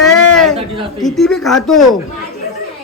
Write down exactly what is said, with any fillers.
किती बी खातो.